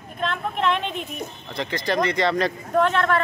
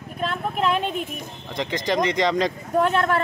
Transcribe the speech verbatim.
इकराम को किराया नहीं दी थी। अच्छा, किस टाइम दी थी आपने? दो हजार बारह